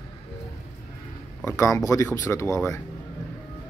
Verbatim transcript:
और काम बहुत ही खूबसूरत हुआ हुआ है।